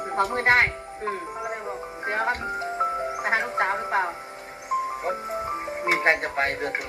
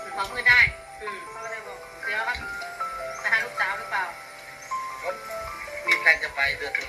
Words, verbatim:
ขอมือได้อืมเขาก็เลยบอกเดี๋ยวก็ไปหาลูกสาวหรือเปล่ามีแพลนจะไปเดือนตุ